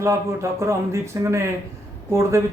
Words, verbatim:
ਖਿਲਾਫ ਡਾਕਟਰ ਅਮਨਦੀਪ ਸਿੰਘ ਨੇ ਕੋਰਟ ਦੇ ਵਿੱਚ